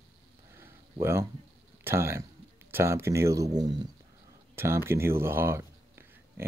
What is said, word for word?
Well, time. Time can heal the wound. Time can heal the heart.